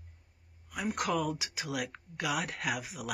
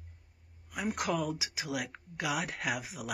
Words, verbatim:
I'm called to let God have the